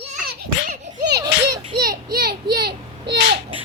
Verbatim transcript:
Yeah, yeah, yeah, yeah, yeah, yeah.